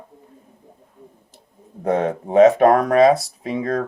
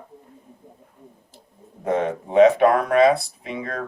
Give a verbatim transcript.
the left armrest finger